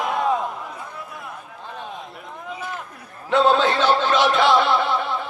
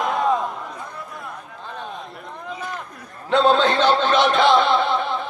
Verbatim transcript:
नवा महीना पूरा था।